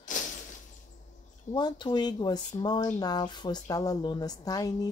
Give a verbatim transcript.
One twig was small enough for Stalaluna's tiny